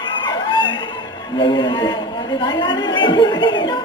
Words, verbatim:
Iya, iya, iya.